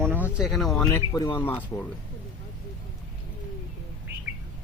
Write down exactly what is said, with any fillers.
মনে হচ্ছে এখানে অনেক পরিমাণ মাছ পড়বে।